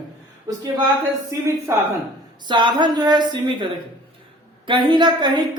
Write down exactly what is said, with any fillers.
उसके बाद है सीमित साधन। साधन जो है सीमित है। देखिए कहीं ना कहीं